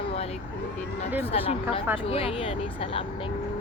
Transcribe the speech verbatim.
ሰላም ናችሁ ወይ? እኔ ሰላም ነኝ።